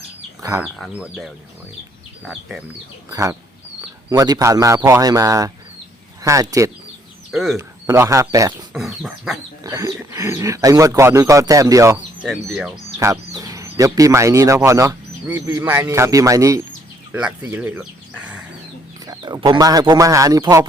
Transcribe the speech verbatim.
ครับอันงวดเดียวเนี่ยไว้ลาดแต้มเดียวครับงวดที่ผ่านมาพ่อให้มาห้าเจ็ดเออมันออกห้าแปดไอ้งวดก่อนนึงก็แต้มเดียวแต้มเดียวครับเดี๋ยวปีใหม่นี้เนาะพ่อเนาะนี่ปีใหม่นี้ครับปีใหม่นี้หลักสี่เลยผมมาผมมาหานี่พ่อ